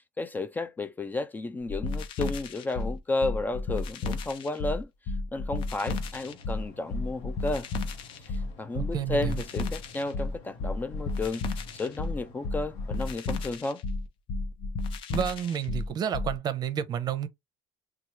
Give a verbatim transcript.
Cái sự khác biệt về giá trị dinh dưỡng nói chung giữa rau hữu cơ và rau thường cũng không quá lớn, nên không phải ai cũng cần chọn mua hữu cơ. Bạn muốn biết OK, mình thêm hiểu. về sự khác nhau trong cái tác động đến môi trường giữa nông nghiệp hữu cơ và nông nghiệp thông thường không? Vâng, mình thì cũng rất là quan tâm đến việc mà nông